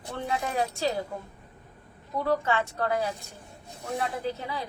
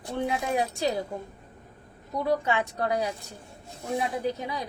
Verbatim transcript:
ওড়নাটা যাচ্ছে এরকম, পুরো কাজ করা যাচ্ছে। ওড়নাটা দেখে নাও,